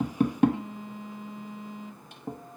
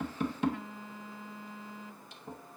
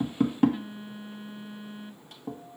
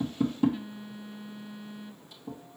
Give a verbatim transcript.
(no speech)